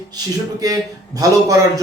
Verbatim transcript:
শিশুটিকে ভালো করার জন্য